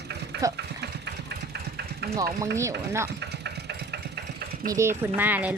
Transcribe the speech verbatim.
เขามันงอกมันเหี่ยวเนาะนี่เด้เพิ่นมาเลย